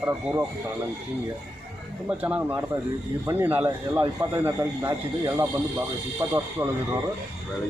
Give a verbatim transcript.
ಗೋರು ಹಾಕ್ತಾರೆ ನನ್ನ ಟೀಮ್ಗೆ. ತುಂಬ ಚೆನ್ನಾಗಿ ಮಾಡ್ತಾಯಿದ್ವಿ. ಈ ಬನ್ನಿ ನಾಳೆ ಎಲ್ಲ ಇಪ್ಪತ್ತೈದನೇ ತಾರೀಕು ಮ್ಯಾಚ್ ಇದೆ, ಎಲ್ಲ ಬಂದು ಭಾಗವಹಿಸಿ. ಇಪ್ಪತ್ತು ವರ್ಷದೊಳಗಿರೋರು